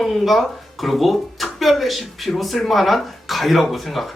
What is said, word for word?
그리고 특별 레시피로 쓸만한 가위라고 생각합니다.